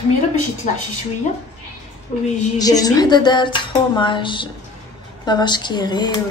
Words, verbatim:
خميره باش يطلع شي شويه ويجي جميل. شفت وحده دارت فروماج لا باش كيغي